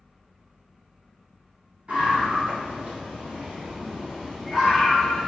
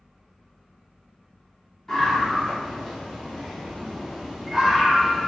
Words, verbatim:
(no speech)